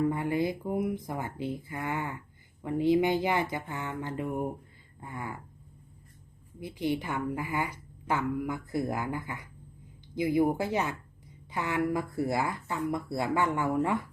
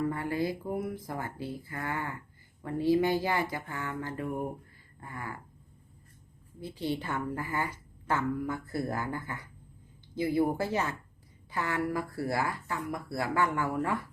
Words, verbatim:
มาเลกุมสวัสดีค่ะวันนี้แม่ย่าจะพามาดูวิธีทำนะคะตำมะเขือนะคะอยู่ๆก็อยากทานมะเขือตำมะเขือบ้านเราเนาะ